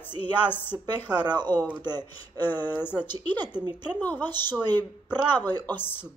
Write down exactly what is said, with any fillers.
i jas pehara ovde. E, znači, idete mi prema vašoj pravoj osobi.